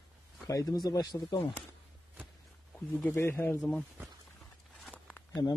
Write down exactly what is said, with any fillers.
Kaydımıza başladık ama kuzu göbeği her zaman hemen